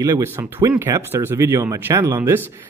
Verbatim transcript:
with some twin caps. There's a video on my channel on this.